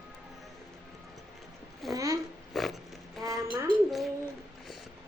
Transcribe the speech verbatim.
Hı? Tamamdır.